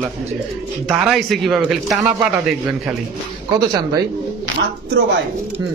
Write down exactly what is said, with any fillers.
দাঁড়াইছে কিভাবে, খালি টানা পাটা দেখবেন, খালি কত চান ভাই? মাত্র ভাই